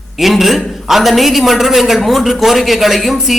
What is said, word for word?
இன்று அந்த நீதிமன்றம் எங்கள் மூன்று கோரிக்கைகளையும் சி